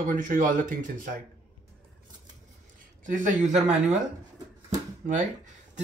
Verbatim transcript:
I'm going to show you all the things inside. So this is the user manual, right?